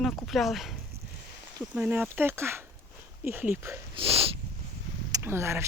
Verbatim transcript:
Накупляли. Тут в мене аптека і хліб. Ну, зараз